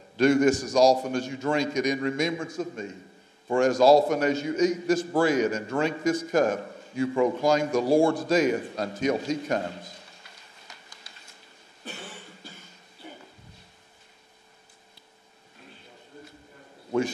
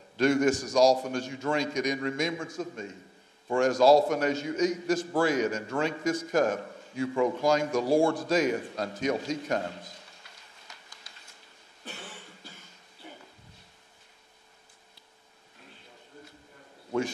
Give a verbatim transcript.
Do this as often as you drink it in remembrance of me. For as often as you eat this bread and drink this cup, you proclaim the Lord's death until he comes.